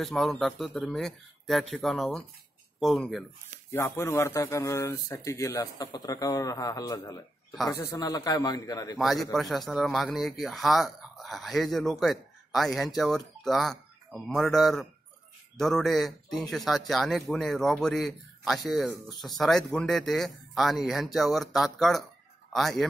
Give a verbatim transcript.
मारून टाकतो तर मी त्या ठिकाणाहून पळून गेलो। आपण वार्ताहरांसाठी गेला असता पत्रकारावर हा हल्ला झाला, प्रशासनाला काय मागणी करणार आहे? माझी प्रशासनाला मागणी आहे की हा हे जे लोक आहेत हा ह्यांच्यावर मर्डर, दरोडे, तीनशे सातचे अनेक गुन्हे, रॉबरी असे सराईत गुंडे ते आणि ह्यांच्यावर तात्काळ एम